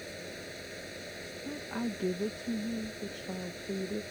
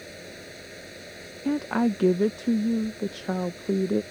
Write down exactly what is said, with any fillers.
"Can't I give it to you?" the child pleaded.